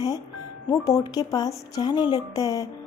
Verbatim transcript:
है वो बोट के पास जाने लगता है